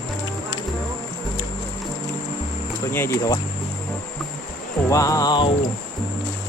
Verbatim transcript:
ตัวใหญ่ดีเถอะวะว้าว